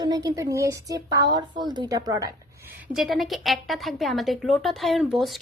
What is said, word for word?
জন্য কিন্তু নিয়ে এসেছি পাওয়ারফুল দুইটা প্রোডাক্ট, যেটা নাকি একটা থাকবে আমাদের গ্লুটাথায়ন বুস্ট